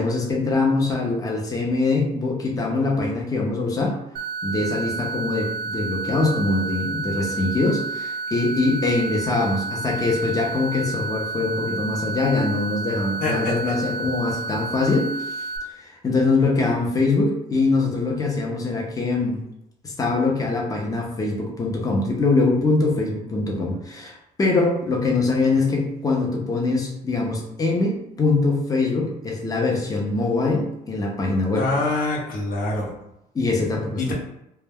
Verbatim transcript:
Entonces que entramos al, al C M D, quitamos la página que vamos a usar de esa lista como de, de bloqueados, como de, de restringidos, y, y, e ingresábamos, hasta que después ya como que el software fue un poquito más allá, ya no nos dejaban, ya no hacía como así tan fácil. Entonces nos bloqueaban Facebook y nosotros lo que hacíamos era que estaba bloqueada la página facebook punto com, doble u doble u doble u punto facebook punto com, pero lo que no sabían es que cuando tú pones, digamos, m punto facebook es la versión mobile en la página web. Ah, claro. Y ese tampoco. Y